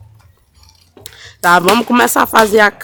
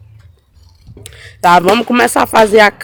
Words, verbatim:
Tá, vamos começar a fazer a